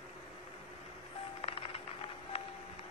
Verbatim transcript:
(no speech)